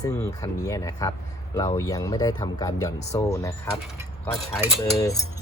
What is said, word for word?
ซึ่งคันนี้นะครับเรายังไม่ได้ทำการหย่อนโซ่นะครับก็ใช้เบอร์